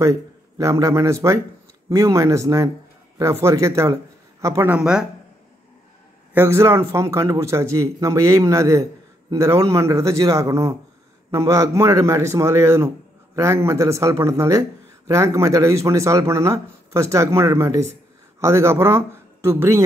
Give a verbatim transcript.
By lambda minus by mu minus nine ஃபோருக்கே தேவை. அப்போ நம்ம எக்ஸலான் ஃபார்ம் கண்டுபிடிச்சாச்சு. நம்ம எய்ம் என்னது, இந்த ரவுண்ட் பண்ணுறத ஜீரோ ஆக்கணும். நம்ம அக்மோனேட்டட் மேட்ரிக்ஸ் முதல்ல எழுதணும். ரேங்க் மெத்தடை சால்வ் பண்ணதுனாலே ரேங்க் மெத்தடை யூஸ் பண்ணி சால்வ் பண்ணோன்னா ஃபஸ்ட்டு அக்மோனேட்டட் மேட்ரிக்ஸ், அதுக்கப்புறம் டு பிரிங்